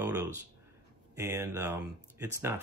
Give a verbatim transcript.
photos, and um, it's not